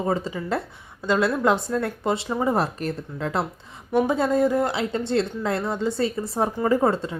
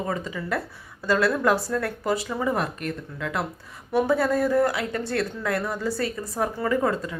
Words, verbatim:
കൊടുത്തിട്ടുണ്ട്. അതുപോലെ തന്നെ ബ്ലൗസിൻ്റെ നെക്ക് പോർഷനും കൂടി വർക്ക് ചെയ്തിട്ടുണ്ട് കേട്ടോ. മുമ്പ് ഞാൻ ഈ ഒരു ഐറ്റം ചെയ്തിട്ടുണ്ടായിരുന്നു, അതിൽ സീക്വൻസ് വർക്കും കൂടി കൊടുത്തിട്ടുണ്ട്.